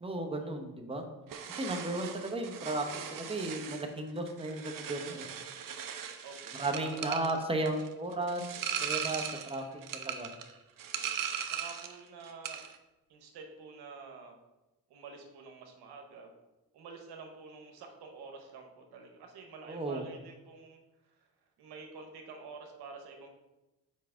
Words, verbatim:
Oo, gano'n, 'di ba? Kasi number one talaga yung traffic talaga, eh, malaking loss na yun sa gobyerno, eh. Maraming Tsaka naaksayang oras, pera sa traffic talaga. Tsaka po na instead po na umalis po ng mas maaga, umalis na lang po nung saktong oras lang po talaga. Kasi malaking bagay Oo. din pong yung may konti kang oras para sa ibang